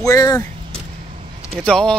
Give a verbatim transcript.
Where it's all